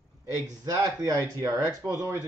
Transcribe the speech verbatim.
Exactly, I T R. Expo's always a